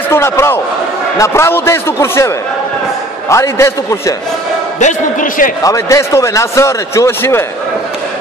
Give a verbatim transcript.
Десно направо. Направо десно курше, бе. Ари десно курше. Десно курше. Абе десно, бе, насърне, чуваш ли, бе?